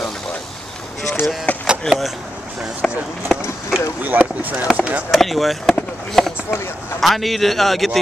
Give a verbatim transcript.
on the bike. She's cute. Anyway. We like the tramp stamp. Anyway. I need to uh, get the